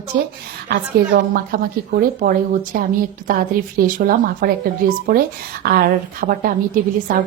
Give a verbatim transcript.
হচ্ছে আজকে রং মাখামাখি করে পরে হচ্ছে আমি একটু তাড়াতাড়ি ফ্রেশ হলাম, আফার একটা ড্রেস পরে আর খাবারটা আমি টেবিলে সার্ভ